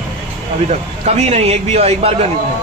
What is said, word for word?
अभी तक कभी नहीं, एक भी एक बार भी नहीं।